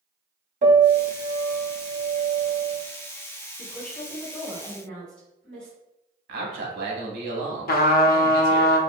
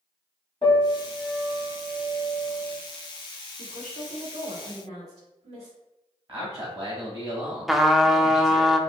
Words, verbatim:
He pushed open the door and announced, Miss Our chuck wagon will be along.